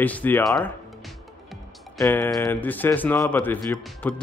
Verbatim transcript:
H D R, and this says no, but if you put